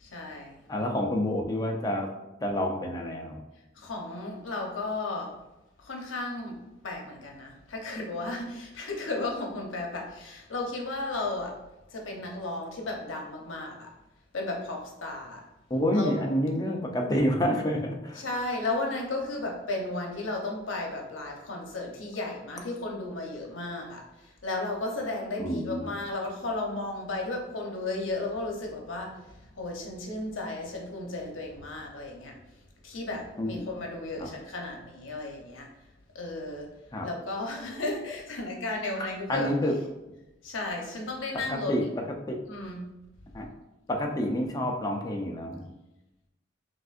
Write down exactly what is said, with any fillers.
ใช่อ่ะแล้วของคุณโบพี่ว่าจะจะลองเป็นอะไรครับของเราก็ค่อนข้างแปลกเหมือนกันนะถ้าเกิดว่าถ้าเกิดว่าของคุณแปลแบบเราคิดว่าเราอ่ะจะเป็นนักร้องที่แบบดังมากๆอ่ะเป็นแบบ pop star โอ้ยเราอันนี้เรื่องปกติมากเลยใช่แล้ววันนั้นก็คือแบบเป็นวันที่เราต้องไปแบบไลฟ์คอนเสิร์ตที่ใหญ่มากที่คนดูมาเยอะมากอ่ะแล้วเราก็แสดงได้อืดีมากๆแล้วพอเรามองไปที่แบบคนดูเยอะๆเราก็รู้สึกแบบว่าโอ้ยฉันชื่นใจฉันภูมิใจในตัวเองมากอะไรอย่างเงี้ย ที่แบบอืมมีคนมาดูเยอะฉันขนาดนี้อะไรอย่างเงี้ยเออแล้วก็ ครับสถานการณ์ในวันนั้นก็คือแบบอันนี้คือใช่ฉันต้องได้นั่งรถปกติปกติอืม อ่ะปกตินี่ชอบร้องเพลงอยู่แล้วนะ